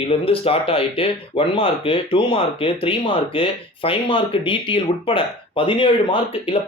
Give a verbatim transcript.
இருந்து ஸ்டார்ட் ஆகிட்டு one mark two mark three mark five mark DDL உட்பட பதினேழு மார்க் இல்லை